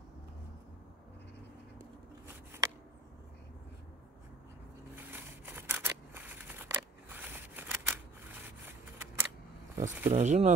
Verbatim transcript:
Ta sprężyna